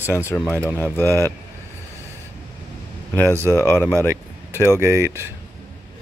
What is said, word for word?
Sensor, mine don't have that. It has an automatic tailgate.